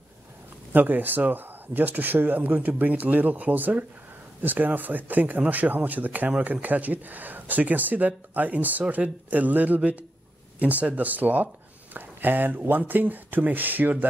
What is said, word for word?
Okay, so just to show you, I'm going to bring it a little closer. This kind of, I think, I'm not sure how much the camera can catch it. So you can see that I inserted a little bit inside the slot. And one thing to make sure that